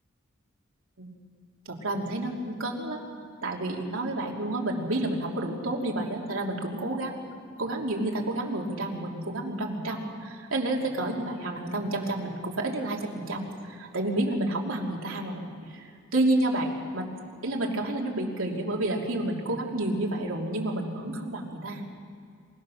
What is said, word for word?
Thật ra mình thấy nó cũng cấn lắm, tại vì nói với bạn luôn á, mình biết là mình hổng có đủ tốt như vậy á, thành ra mình cũng cố gắng, cố gắng nhiều người ta cố gắng mười phần trăm, mình cố gắng một trăm phần trăm. Ê, nếu cái cỡ như vậy hoặc là người ta một trăm trăm mình cũng phải ít nhất là hai trăm phần trăm, tại vì biết là mình hổng bằng người ta mà. Tuy nhiên nha bạn, mà ý là mình cảm thấy là nó bị kỳ á, bởi vì là khi mà mình cố gắng nhiều như vậy rồi nhưng mà mình vẫn không bằng người ta.